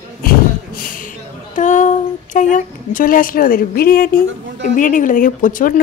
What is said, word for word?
তো যাই হোক চলে আসলো ওদের বিরিয়ানি। বিরিয়ানিগুলো দেখে প্রচণ্ড